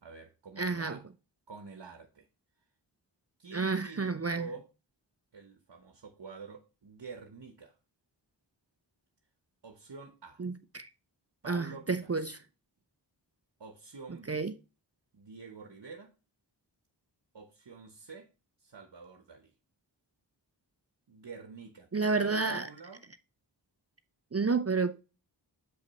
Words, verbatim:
A ver, ¿cómo te Ajá, va con el arte? ¿Quién ajá, bueno. pintó el famoso cuadro Guernica? Opción A, Ah, Pablo te Picasso. escucho. Opción Ok. B, Diego Rivera. Opción C, Salvador Dalí. Guernica, ¿te La suena por verdad, algún lado? no, pero